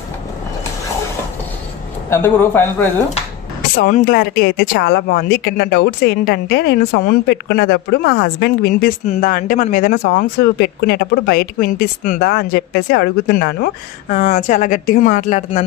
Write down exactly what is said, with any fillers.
ఎంత గురు final price? Sound clarity అయితే చాలా బాగుంది. ఇక్కడ నా డౌట్స్ ఏంటంటే, నేను సౌండ్ పెట్టుకునేటప్పుడు మా హస్బెండ్కి వినిపిస్తుందా అంటే, మనం ఏదైనా సాంగ్స్ పెట్టుకునేటప్పుడు బయటకు వినిపిస్తుందా అని చెప్పేసి అడుగుతున్నాను. చాలా గట్టిగా మాట్లాడుతున్నాను.